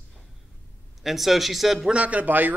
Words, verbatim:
And so she said, we're not going to buy your